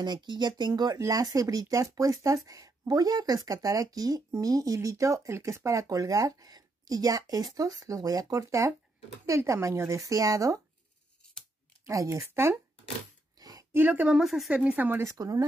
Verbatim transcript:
Aquí ya tengo las hebritas puestas. Voy a rescatar aquí mi hilito, el que es para colgar. Y ya estos los voy a cortar del tamaño deseado. Ahí están. Y lo que vamos a hacer, mis amores, con una